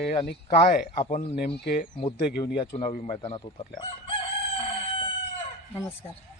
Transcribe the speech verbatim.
आणि काय आपण नेमके मुद्दे घेऊन या चुनावी मैदानात उतरले आहात? नमस्कार.